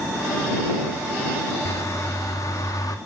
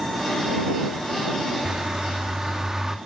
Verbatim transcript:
(no speech)